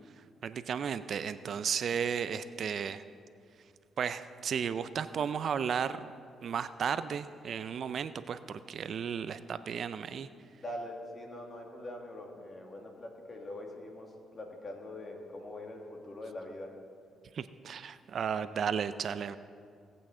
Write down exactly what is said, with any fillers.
prácticamente. Entonces, este, pues, si gustas podemos hablar más tarde, en un momento, pues, porque él está pidiéndome ahí. Dale, sí, no, no hay problema, mi bro. Eh, buena plática y luego ahí seguimos platicando de cómo va a ir el futuro de la vida. Ah, dale, chale.